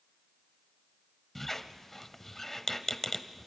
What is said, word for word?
(no speech)